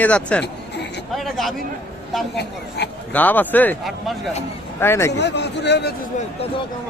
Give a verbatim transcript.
যাচ্ছেন গাব আছে তাই নাকি?